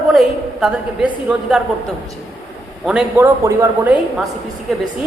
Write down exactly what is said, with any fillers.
বলেই তাদেরকে বেশি রোজগার করতে হচ্ছে, অনেক বড় পরিবার বলেই মাসি পিসিকে বেশি